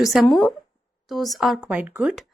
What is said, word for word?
to Samu, those are quite good.